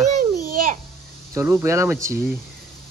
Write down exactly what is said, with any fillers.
玉米。走路不要那么急。